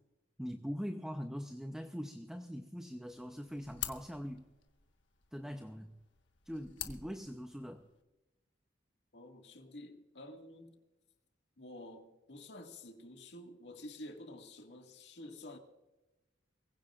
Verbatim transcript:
你不会花很多时间在复习，但是你复习的时候是非常高效率的那种人，就你不会死读书的。哦，兄弟，嗯，我不算死读书，我其实也不懂什么是算